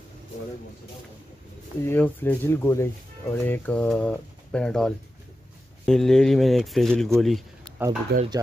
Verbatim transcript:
ये फ्लेजिल गोली और एक पैनाडॉल ले ली मैंने, एक फ्लेजिल गोली। अब घर जा